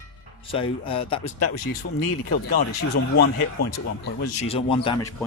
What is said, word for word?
So uh, that was that was useful. Nearly killed the Guardian. She was on one hit point at one point, wasn't she? She was on one damage point.